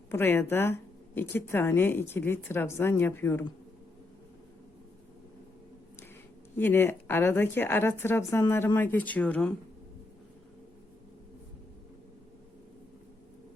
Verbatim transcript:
Buraya da iki tane ikili trabzan yapıyorum. Yine aradaki ara trabzanlarıma geçiyorum.